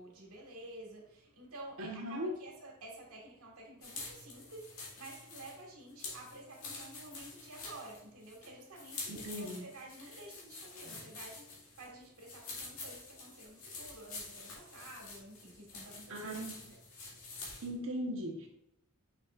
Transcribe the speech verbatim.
de beleza. Então, é, acaba que essa, essa técnica é uma técnica muito simples, mas que leva a gente a prestar atenção no momento de agora, entendeu? Que é justamente isso que a ansiedade não deixa de fazer. A ansiedade faz a gente prestar atenção em coisas que aconteceram no futuro, no ano passado, enfim, que estão acontecendo. Ah, entendi.